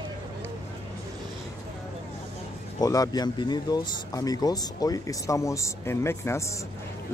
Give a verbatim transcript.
Hola, bienvenidos amigos. Hoy estamos en Meknes,